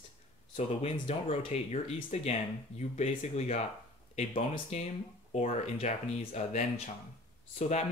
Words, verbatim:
So the winds don't rotate. You're east again. You basically got a bonus game, or in Japanese, a then-chan. So that means